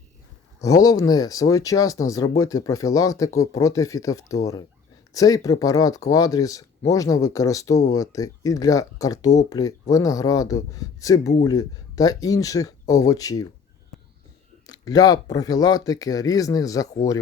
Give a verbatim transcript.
Головне – своєчасно зробити профілактику проти фітофтори. Цей препарат Квадріс можна використовувати і для картоплі, винограду, цибулі та інших овочів для профілактики різних захворювань.